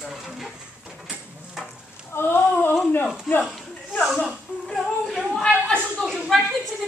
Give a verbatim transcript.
Oh, no, no, no, no, no, no, I, I shall go directly to the